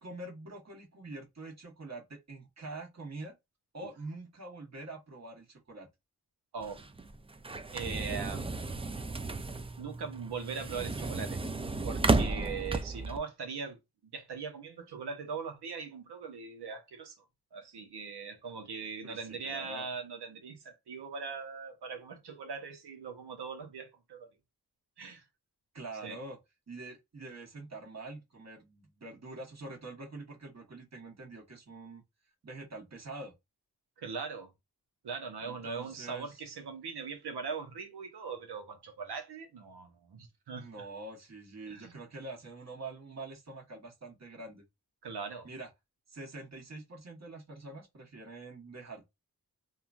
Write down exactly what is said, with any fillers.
comer brócoli cubierto de chocolate en cada comida o Uf. nunca volver a probar el chocolate. Oh. Eh, nunca volver a probar el chocolate, porque si no estaría ya estaría comiendo chocolate todos los días y con brócoli, de asqueroso. Así que es como que no tendría, no tendría incentivo para, para comer chocolate si lo como todos los días con brócoli. Claro, sí. y, de, y debe sentar mal comer verduras, o sobre todo el brócoli, porque el brócoli tengo entendido que es un vegetal pesado. Claro, claro, no es, Entonces, no es un sabor que se combine, bien preparado, rico y todo, pero con chocolate, no, no. No, sí, sí, yo creo que le hacen uno mal, un mal estomacal bastante grande. Claro. Mira, sesenta y seis por ciento de las personas prefieren dejar